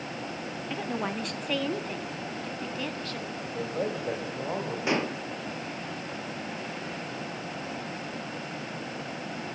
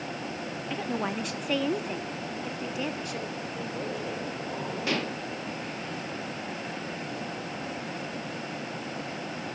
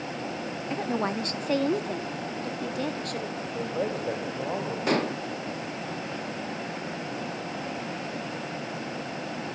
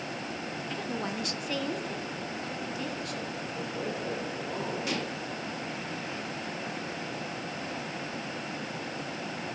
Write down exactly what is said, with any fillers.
I don't know why they should say anything.